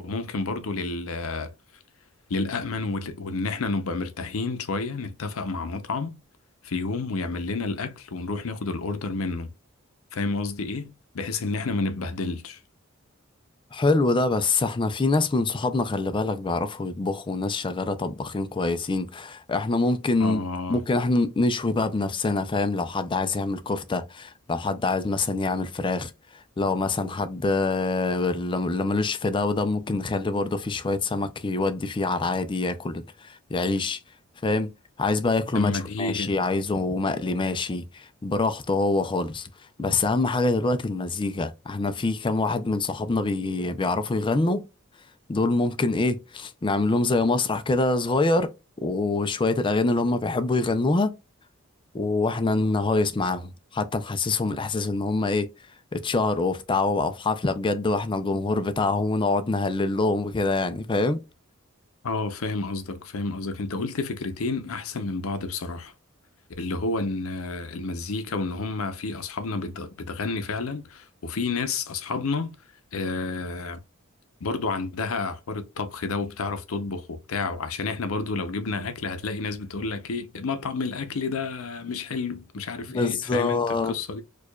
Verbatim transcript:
وممكن برضو لل للأمن وال- وإن إحنا نبقى مرتاحين شوية نتفق مع مطعم في يوم ويعمل لنا الأكل ونروح ناخد الأوردر منه. فاهم قصدي إيه؟ بحيث إن إحنا ما نتبهدلش. حلو ده، بس احنا في ناس من صحابنا خلي بالك بيعرفوا يطبخوا، وناس شغالة طباخين كويسين. احنا ممكن آه. ممكن احنا نشوي بقى بنفسنا، فاهم؟ لو حد عايز يعمل كفتة، لو حد عايز مثلا يعمل فراخ، لو مثلا حد آه، اللي ملوش في ده وده، ممكن نخلي برضه في شوية سمك يودي فيه على العادي ياكل يعيش، فاهم؟ عايز بقى ياكله أما مشوي دي. ماشي، عايزه مقلي ماشي، براحته هو خالص. بس اهم حاجة دلوقتي المزيكا. احنا في كام واحد من صحابنا بي... بيعرفوا يغنوا، دول ممكن ايه نعمل لهم زي مسرح كده صغير، وشوية الاغاني اللي هم بيحبوا يغنوها، واحنا نهايس معاهم، حتى نحسسهم الاحساس ان هم ايه اتشهروا وبتاع، او في حفلة بجد واحنا الجمهور بتاعهم، ونقعد نهلل لهم وكده يعني، فاهم؟ اه، فاهم قصدك فاهم قصدك انت قلت فكرتين احسن من بعض بصراحة. اللي هو ان المزيكا، وان هما في اصحابنا بت- بتغني فعلا، وفي ناس اصحابنا آه، برضو عندها حوار الطبخ ده وبتعرف تطبخ وبتاع. وعشان احنا برضو لو جبنا اكل هتلاقي ناس بتقول لك ايه، مطعم الاكل ده مش حلو، مش عارف ايه. فاهم انت بالظبط. القصة دي؟